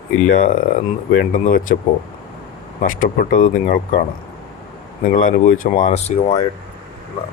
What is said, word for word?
ഇല്ല വേണ്ടെന്ന് വെച്ചപ്പോൾ നഷ്ടപ്പെട്ടത് നിങ്ങൾക്കാണ്. നിങ്ങൾ അനുഭവിച്ച മാനസികമായ